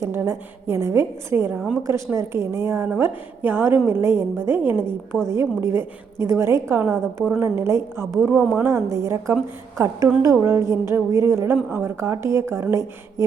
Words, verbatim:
எனவே ஸ்ரீ ராமகிருஷ்ணருக்கு இணையானவர் யாரும் இல்லை என்பதே எனது இப்போதைய முடிவு. இதுவரை காணாத பூரண நிலை, அபூர்வமான அந்த இரக்கம், கட்டுண்டு உழல்கின்ற உயிர்களிடம் அவர் காட்டிய கருணை